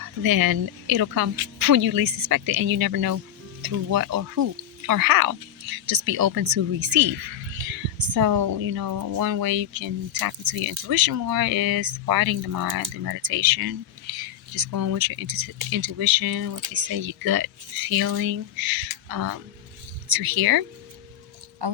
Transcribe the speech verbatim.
then it'll come when you least expect it, and you never know through what or who or how. Just be open to receive. So, you know, one way you can tap into your intuition more is quieting the mind through meditation. Just going with your intu- intuition, what they say, your gut feeling um, to hear.